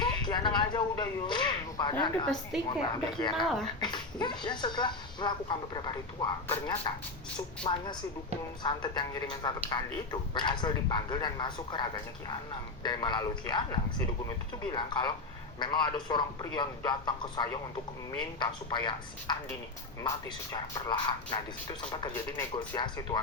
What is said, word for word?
Kiana aja udah yuk. Lupa ada. Udah pasti kayak berkenal lah. Ya setelah melakukan beberapa ritual, ternyata Sukmanya si dukun santet yang ngirimin santet Kandi itu berhasil dipanggil dan masuk ke raganya Ki Anang. Dan melalui Ki Anang, si dukun itu tuh bilang kalau memang ada seorang pria yang datang ke saya untuk meminta supaya si Andi nih mati secara perlahan. Nah di situ sempat terjadi negosiasi tuh